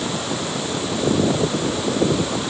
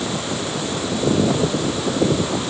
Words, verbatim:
(no speech)